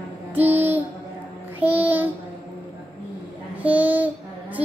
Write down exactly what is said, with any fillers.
D, he, he.